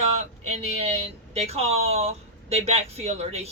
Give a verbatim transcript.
and then they call, they backfill her, they